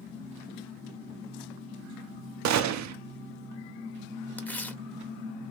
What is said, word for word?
(no speech)